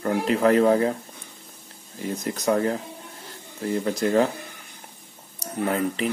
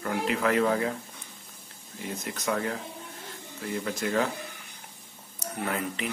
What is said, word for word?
Twenty five आ गया, ये six आ गया, तो ये बचेगा नाइनटीन।